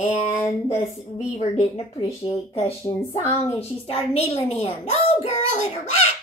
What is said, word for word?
And the beaver didn't appreciate Cushions' song, and she started needling him. No, girl, in a rat!